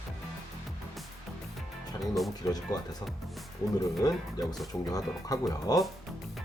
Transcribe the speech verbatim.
촬영이 너무 길어질 것 같아서 오늘은 여기서 종료하도록 하고요.